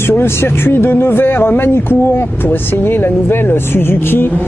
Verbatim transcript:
Sur le circuit de Nevers Manicourt pour essayer la nouvelle Suzuki